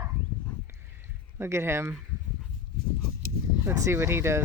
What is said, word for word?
Look at him. Let's see what he does.